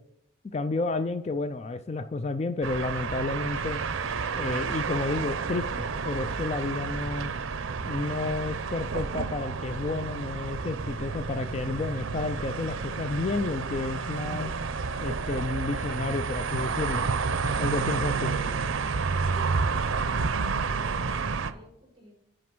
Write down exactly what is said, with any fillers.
En cambio, alguien que, bueno, hace las cosas bien, pero lamentablemente, eh, y como digo, es triste, pero es que la vida no, no es perfecta para el que es bueno, no es exitosa para que es bueno, es para el que hace las cosas bien y el que es más este, un visionario, por así decirlo. Algo pienso así.